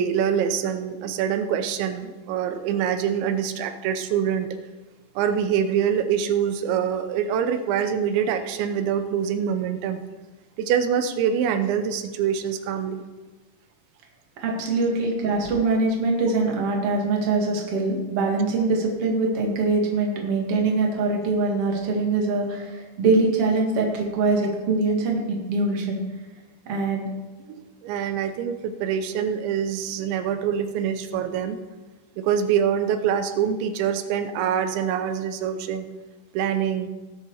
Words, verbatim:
a lesson, a sudden question, or imagine a distracted student or behavioral issues, uh, it all requires immediate action without losing momentum. Teachers must really handle these situations calmly. Absolutely. Classroom management is an art as much as a skill. Balancing discipline with encouragement, maintaining authority while nurturing is a daily challenge that requires experience and intuition. And And I think preparation is never truly finished for them because beyond the classroom, teachers spend hours and hours researching, planning,